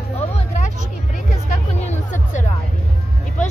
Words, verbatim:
Ovo je grafički prikaz kako njeno srce radi.